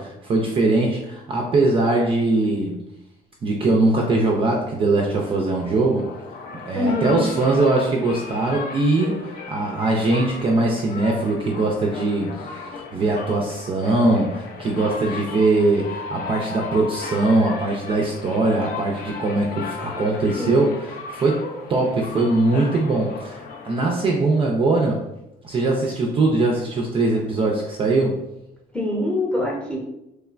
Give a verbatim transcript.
foi diferente, apesar de, de que eu nunca ter jogado, que The Last of Us é um jogo, é, uhum. até os fãs eu acho que gostaram, e a, a gente que é mais cinéfilo, que gosta de ver atuação, que gosta de ver a parte da produção, a parte da história, a parte de como é que aconteceu, foi top, foi muito bom. Na segunda agora, você já assistiu tudo? Já assistiu os três episódios que saiu? Sim, tô aqui.